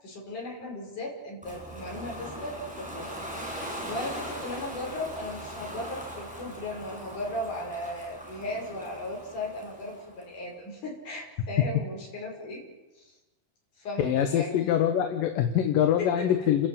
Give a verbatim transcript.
في شغلنا احنا بالذات انت المعلومه تثبت ولا ان انا اجرب. انا مش هجرب في كمبيوتر ولا هجرب على جهاز ولا على ويب سايت، انا هجرب في بني ادم. فاهم المشكله في ايه؟ فما هي يا ستي يعني جربي جربي عندك في البيت